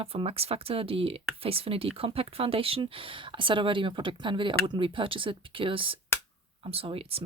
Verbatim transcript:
from Max Factor, the Facefinity Compact Foundation. I said already in my Project Pan video I wouldn't repurchase it because, I'm sorry, it's